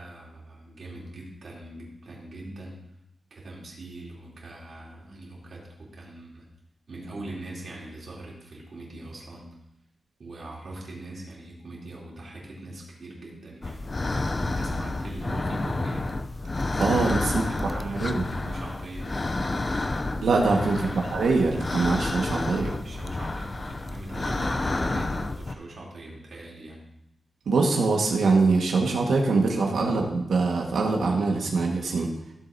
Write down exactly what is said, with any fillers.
جامد جدا جدا جدا كتمثيل وكأنه كتب، وكان من أول الناس يعني اللي ظهرت في الكوميديا أصلا، وعرفت الناس يعني إيه كوميديا، وضحكت ناس كتير جدا يعني. تسمع الفيلم اه رسام في البحرية. شعبية لا ده في في البحرية لكن ما عادش مش عربية. الشوش عطية بتهيألي يعني. بص هو س- يعني الشاويش عطية كان بيطلع في أغلب في أغلب أعمال إسماعيل ياسين.